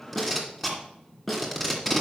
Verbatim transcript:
(no speech)